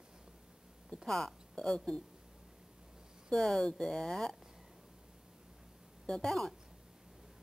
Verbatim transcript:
the top, the opening, so that they'll balance.